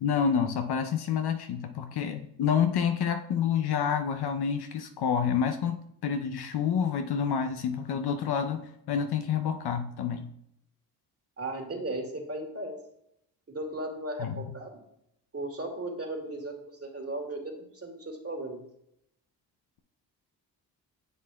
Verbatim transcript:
Não, não, só aparece em cima da tinta, porque não tem aquele acúmulo de água realmente que escorre. É mais com período de chuva e tudo mais, assim, porque do outro lado eu ainda tenho que rebocar também. Ah, entendi. Aí você faz diferença. E do outro lado não é É. rebocado. Ou só com o impermeabilizante você resolve oitenta por cento dos seus problemas.